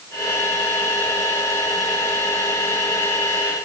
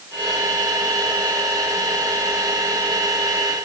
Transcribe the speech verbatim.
(no speech)